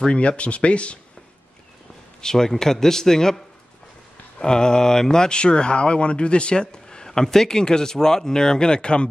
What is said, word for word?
free me up some space so I can cut this thing up. Uh, I'm not sure how I want to do this yet. I'm thinking because it's rotten there, I'm going to come